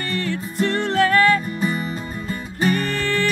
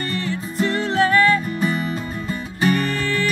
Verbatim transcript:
(no speech)